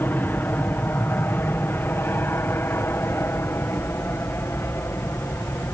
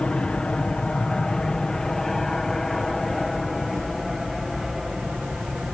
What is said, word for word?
(no speech)